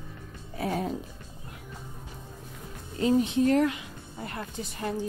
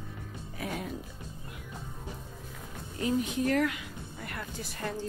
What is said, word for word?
And in here I have this handy